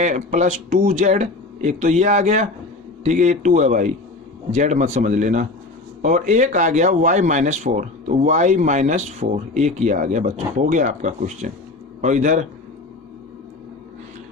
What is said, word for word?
Plus two Z, एक तो ये आ गया, ठीक है, ये टू है भाई, जेड मत समझ लेना, और एक आ गया वाई माइनस फोर, तो वाई माइनस फोर एक ही आ गया बच्चों, हो गया आपका क्वेश्चन। और इधर